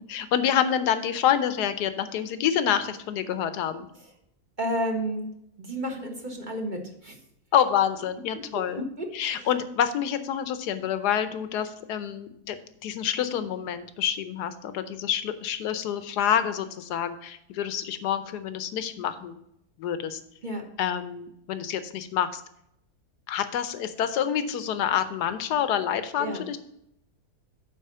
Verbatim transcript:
Und wie haben denn dann die Freunde reagiert, nachdem sie diese Nachricht von dir gehört haben? Ähm, die machen inzwischen alle mit. Oh, Wahnsinn, ja toll. Und was mich jetzt noch interessieren würde, weil du das, ähm, d diesen Schlüsselmoment beschrieben hast oder diese Schlü Schlüsselfrage sozusagen: „Wie würdest du dich morgen fühlen, wenn du's nicht machen würdest?“ Ja. Ähm, wenn du's jetzt nicht machst. Hat das ist das irgendwie zu so 'ner Art Mantra oder Leitfaden für Ja. dich?